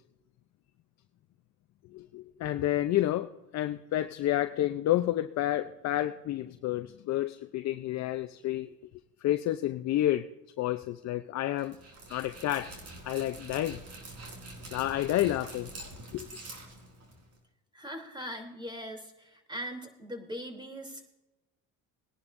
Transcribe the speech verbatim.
And then, you know, and pets reacting. Don't forget par- parrot memes, birds. Birds repeating hilarious free phrases in weird voices like, I am not a cat. I like dying. La- I die laughing. Haha, yes. And the babies